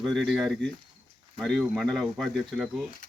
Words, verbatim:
రెడ్డి గారికి మరియు మండల ఉపాధ్యక్షులకు